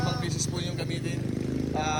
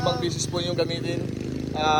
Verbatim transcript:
Ibang business po yung gamitin. Uh,